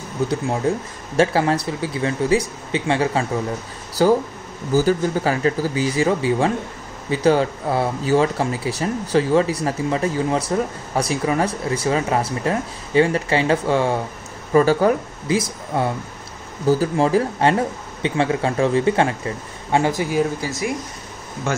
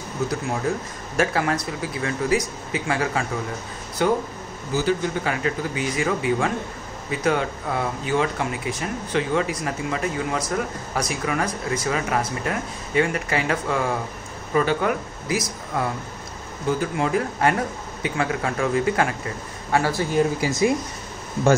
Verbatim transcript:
Bluetooth module, that commands will be given to this PIC microcontroller. So Bluetooth will be connected to the B zero, B one with a uh, U A R T communication. So U A R T is nothing but a universal asynchronous receiver and transmitter. Even that kind of uh, protocol, this uh, Bluetooth module and PIC microcontroller will be connected. And also here we can see buzzer.